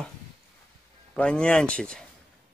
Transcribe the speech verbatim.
понянчить.